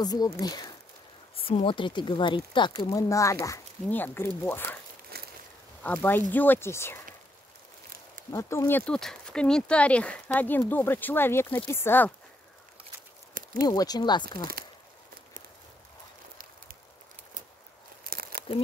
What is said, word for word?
Злобный смотрит и говорит: так им и надо. Нет грибов. Обойдетесь. А то мне тут в комментариях один добрый человек написал. Не очень ласково.